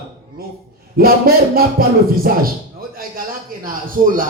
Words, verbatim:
La mort n'a pas le visage.